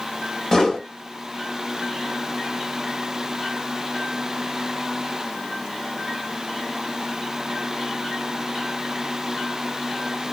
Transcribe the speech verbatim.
(no speech)